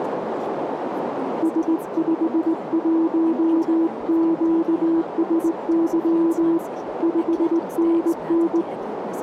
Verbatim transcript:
zweitausendzweiundzwanzig erklärt uns der Experte die Ergebnisse